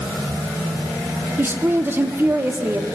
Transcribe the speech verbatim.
He screamed at him furiously